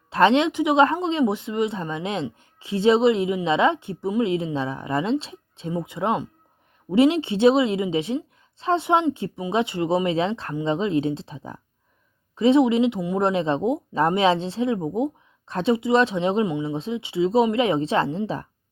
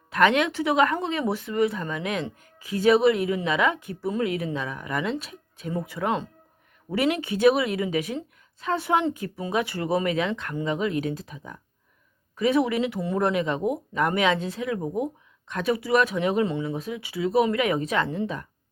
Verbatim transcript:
다니엘 투저가 한국의 모습을 담아낸 기적을 이룬 나라, 기쁨을 이룬 나라라는 책 제목처럼 우리는 기적을 이룬 대신 사소한 기쁨과 즐거움에 대한 감각을 잃은 듯하다. 그래서 우리는 동물원에 가고 나무에 앉은 새를 보고 가족들과 저녁을 먹는 것을 즐거움이라 여기지 않는다.